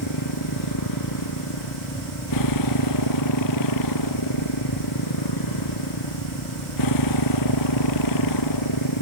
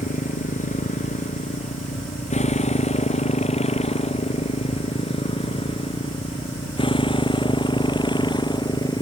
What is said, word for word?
(no speech)